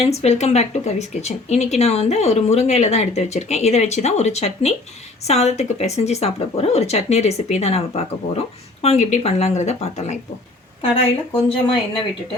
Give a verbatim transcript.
Friends, welcome back to Swiss kitchen. இன்றைக்கி நான் வந்து ஒரு முருங்கையில் தான் எடுத்து வச்சுருக்கேன். இதை வச்சு தான் ஒரு சட்னி சாதத்துக்கு பிசைஞ்சு சாப்பிட போகிறோம். ஒரு சட்னி ரெசிபி தான் நம்ம பார்க்க போகிறோம். வாங்க எப்படி பண்ணலாங்கிறத பார்த்தலாம். இப்போது கடாயில் கொஞ்சமாக எண்ணெய் விட்டுட்டு